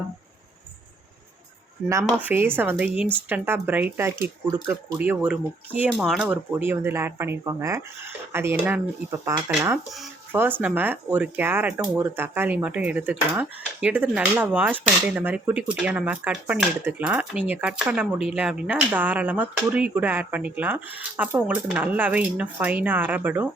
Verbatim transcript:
நம்ம ஃபேஸை வந்து இன்ஸ்டண்ட்டாக பிரைட்டாக்கி கொடுக்கக்கூடிய ஒரு முக்கியமான ஒரு பொடியை வந்து இதில் ஆட் பண்ணியிருக்கோங்க. அது என்னன்னு இப்போ பார்க்கலாம். ஃபர்ஸ்ட் நம்ம ஒரு கேரட்டும் ஒரு தக்காளி மட்டும் எடுத்துக்கலாம். எடுத்துகிட்டு நல்லா வாஷ் பண்ணிவிட்டு இந்த மாதிரி குட்டி குட்டியாக நம்ம கட் பண்ணி எடுத்துக்கலாம். நீங்கள் கட் பண்ண முடியல அப்படின்னா தாராளமாக துருவி கூட ஆட் பண்ணிக்கலாம். அப்போ உங்களுக்கு நல்லாவே இன்னும் ஃபைனாக அரைபடும்.